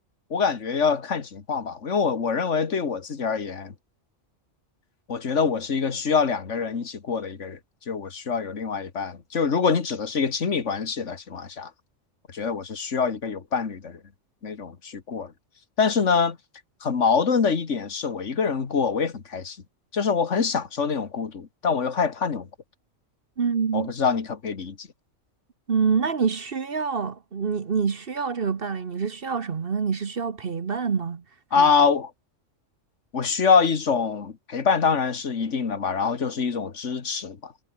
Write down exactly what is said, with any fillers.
我感觉要看情况吧，因为我我认为对我自己而言，我觉得我是一个需要两个人一起过的一个人，就我需要有另外一半。就如果你指的是一个亲密关系的情况下，我觉得我是需要一个有伴侣的人那种去过的。但是呢，很矛盾的一点是我一个人过，我也很开心，就是我很享受那种孤独，但我又害怕那种孤独。我嗯不知道你可不可以理解？嗯，那你需要你你需要这个伴侣，你是需要什么呢？你是需要陪伴吗？还是啊，我需要一种陪伴，当然是一定的吧，然后就是一种支持吧。